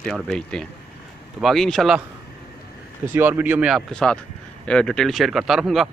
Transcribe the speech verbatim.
हैं और भेजते हैं। तो बाकी इंशाल्लाह किसी और वीडियो में आपके साथ डिटेल शेयर करता रहूँगा।